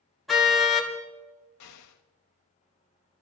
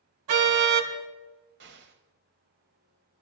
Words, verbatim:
(no speech)